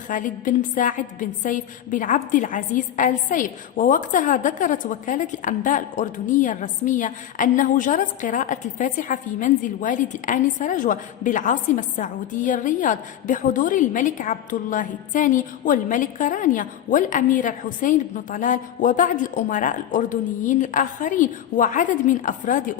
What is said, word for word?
خالد بن مساعد بن سيف بن عبد العزيز آل سيف. ووقتها ذكرت وكالة الأنباء الأردنية الرسمية أنه جرت قراءة الفاتحة في منزل والد الآنسة رجوة بالعاصمة السعودية الرياض بحضور الملك عبد الله الثاني والملكة رانيا والأمير الحسين بن طلال وبعض الأمراء الأردنيين الآخرين وعدد من أفراد